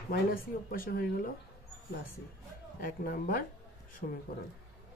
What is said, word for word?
Minus E ওপাশে হয়ে গেল প্লাস ই, এক নাম্বার সমীকরণ।